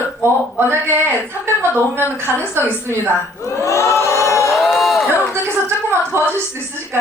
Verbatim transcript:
어, 만약에 삼백만 넘으면 가능성 있습니다. 여러분들께서 조금만 도와줄 수도 있으실까요?